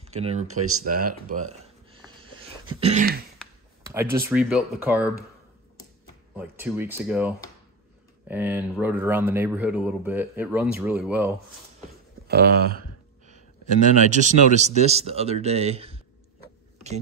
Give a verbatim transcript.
Gonna replace that, but I just rebuilt the carb like two weeks ago and rode it around the neighborhood a little bit. It runs really well. Uh, and then I just noticed this the other day.